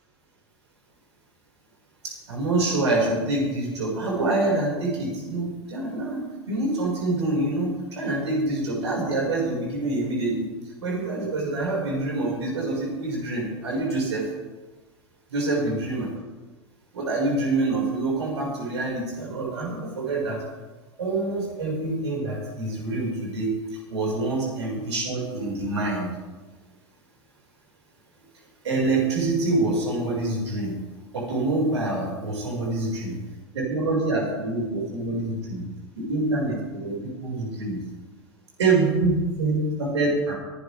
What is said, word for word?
I'm not sure I should take this job. I'll go ahead and take it. You know, tell now you need something doing, you know, try and take this job. That's the advice they'll be giving you immediately. But if you tell this person, I have a dream of this, person will say, which dream? Are you Joseph? Joseph the dreamer. What are you dreaming of? You know, come back to reality and all. And don't forget that almost everything that is real today was once envisioned in the mind. Electricity was somebody's dream. Automobile was somebody's dream. Technology as we know was somebody's dream. The internet was people's dreams. Everything started